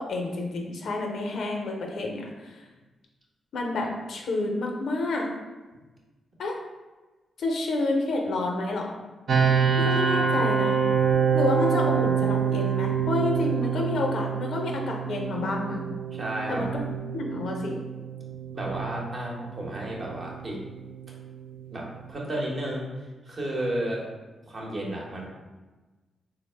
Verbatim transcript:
เองจริงๆใช่มันไม่แห้งเลยประเทศเนี้ยมันแบบชื้นมากๆเอ๊ะจะชื้นเขตร้อนไหมหรอพี่ก็ไม่แน่ใจนะหรือว่ามันจะอบอุ่นสลับเย็นไหมเพราะจริงๆมันก็มีโอกาสมันก็มีอากาศเย็นมาบ้างนะใช่แต่มันก็หนาวอะสิแบบว่าอ่าผมให้แบบว่าอีกแบบเพิ่มเติมนิดนึงคือความเย็นอ่ะมัน